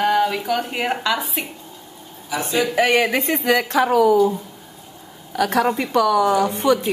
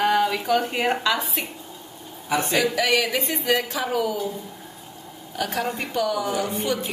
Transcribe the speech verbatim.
Uh, we call here arsik. Arsik. Uh, uh, yeah, this is the Karo, uh, Karo people food.